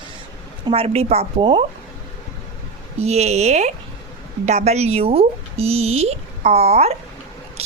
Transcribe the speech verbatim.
மறுபடியும் பார்ப்போம். A W E R